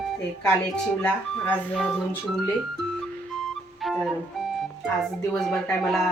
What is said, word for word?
ते काल एक शिवला, आज दोन शिवले. तर आज दिवसभर काय मला